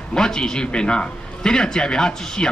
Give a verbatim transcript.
无钱伤变哈，这个食袂下一世人。